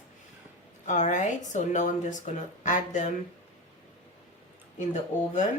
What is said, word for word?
Alright, so now I'm just going to add them in the oven.